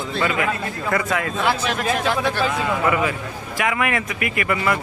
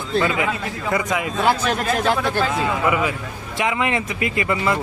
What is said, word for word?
बरोबर खर्च आहे बरोबर चार महिन्यांचं पीक आहे पण मग